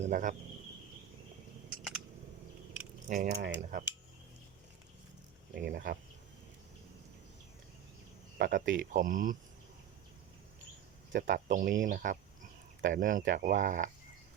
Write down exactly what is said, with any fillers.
นะครับง่ายๆนะครับนี่นะครับปกติผมจะตัดตรงนี้นะครับแต่เนื่องจากว่า